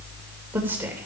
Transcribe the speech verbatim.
Let's stay.